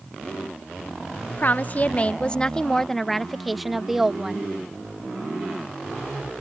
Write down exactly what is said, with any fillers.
The promise he had made was nothing more than a ratification of the old one.